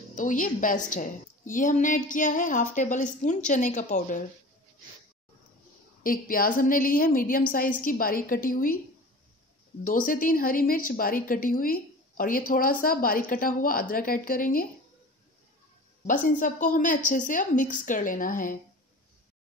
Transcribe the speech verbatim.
तो ये बेस्ट है। ये हमने ऐड किया है हाफ टेबल स्पून चने का पाउडर। एक प्याज हमने ली है मीडियम साइज की बारीक कटी हुई, दो से तीन हरी मिर्च बारीक कटी हुई, और ये थोड़ा सा बारीक कटा हुआ अदरक ऐड करेंगे। बस इन सबको हमें अच्छे से अब मिक्स कर लेना है।